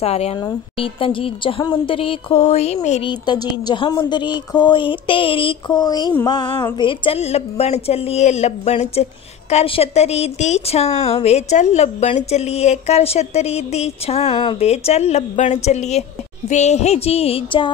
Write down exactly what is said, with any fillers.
ਸਾਰਿਆਂ ਨੂੰ। ਤਜੀ ਜਹ ਮੁੰਦਰੀ ਖੋਈ ਮੇਰੀ ਤਜੀ ਜਹ ਮੁੰਦਰੀ ਖੋਈ ਤੇਰੀ ਖੋਈ ਮਾਂ ਵੇ ਚੱਲ ਲੱਭਣ ਚੱਲੀਏ ਲੱਭਣ ਚ ਕਰ ਛਤਰੀ ਦੀ ਛਾਂ ਵੇ ਚੱਲ ਲੱਭਣ ਚੱਲੀਏ ਕਰ ਛਤਰੀ ਦੀ ਛਾਂ ਵੇ ਚੱਲ ਲੱਭਣ ਚੱਲੀਏ ਵੇਹ ਜੀ ਜਾ